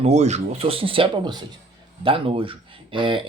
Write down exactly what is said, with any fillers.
nojo, eu sou sincero para vocês, dá nojo. É,